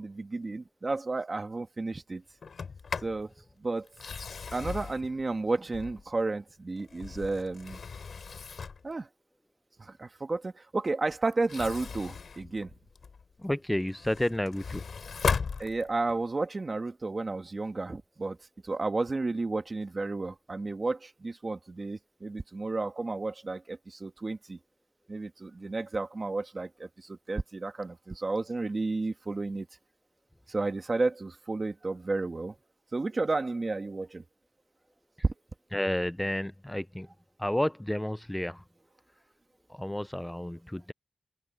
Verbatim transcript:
the beginning. That's why I haven't finished it. So, but another anime I'm watching currently is um ah, I've forgotten. Okay, I started Naruto again. Okay, you started Naruto. Eh, I was watching Naruto when I was younger, but it wa- I wasn't really watching it very well. I may watch this one today, maybe tomorrow I'll come and watch like episode twenty. Maybe to the next day I'll come and watch like episode thirty, that kind of thing. So I wasn't really following it. So I decided to follow it up very well. So which other anime are you watching? Uh, then I think I watched Demon Slayer almost around two times.